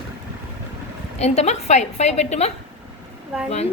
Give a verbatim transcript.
ఎంతమ్మా? Five five పెట్టుమా. One